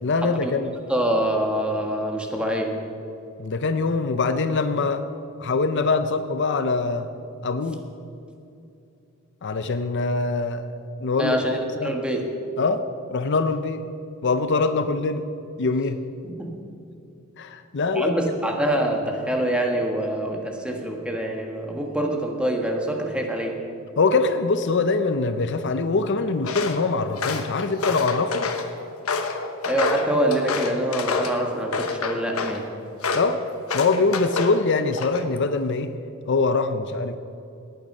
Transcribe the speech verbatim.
لا لا ده حاطين كان خطة مش طبيعية. ده كان يوم. وبعدين لما حاولنا بقى نصالحه بقى على ابوه، علشان آه، نقول أيوة له عشان ينزلوا خلاص. البيت. اه رحنا له البيت، وابوه طردنا كلنا يوميها. لا لا كمان بس بجد. بعدها دخله يعني و- وتأسف له وكده، يعني أبوك برضه كان طيب يعني، بس هو كان خايف عليه. هو كان خايف. بص هو دايما بيخاف عليه، وهو كمان المشكله ان هو ما عرفهمش. عارف انت لو عرفه. أيوة حتى هو قال لنا كده، أنا لو أنا عرفت أنا ما كنتش هقول لأ يعني. اه ما هو بيقول بس يقول لي يعني صارحني بدل ما ايه هو راح ومش عارف.